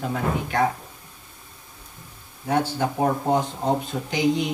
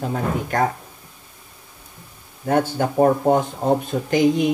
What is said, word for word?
sa mantika. That's the purpose of sautéing